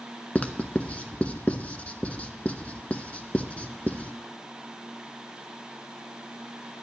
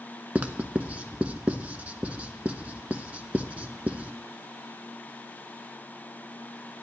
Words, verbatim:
(no speech)